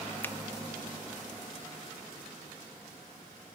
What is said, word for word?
(no speech)